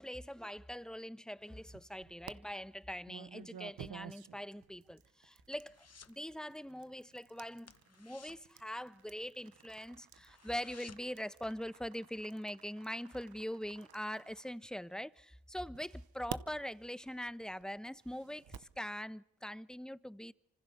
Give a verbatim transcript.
plays a vital role in shaping the society, right? By entertaining, Exactly, educating, and that's true. inspiring people. Like these are the movies. Like while movies have great influence, where you will be responsible for the film making, mindful viewing are essential, right? So with proper regulation and the awareness, movies can continue to be